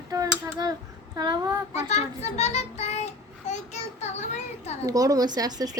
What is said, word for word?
সকাল চালাবো গরম আছে আস্তে আস্তে